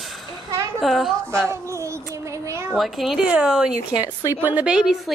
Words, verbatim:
Uh, but what can you do? And you can't sleep when the baby sleeps.